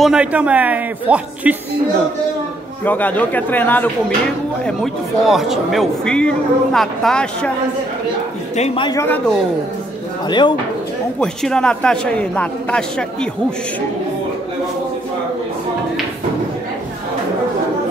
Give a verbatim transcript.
Nós também, fortíssimo. Jogador que é treinado comigo é muito forte. Meu filho, Natasha, e tem mais jogador. Valeu? Vamos curtir a Natasha aí, Natasha e Rush.